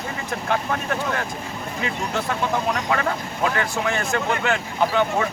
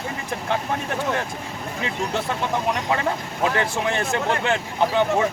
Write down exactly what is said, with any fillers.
নিচ্ছেন কাটমানিতে চলে যাচ্ছে। আপনি দুর্দশার কথা মনে পড়ে না? ভোটের সময় এসে বলবেন আপনারা ভোট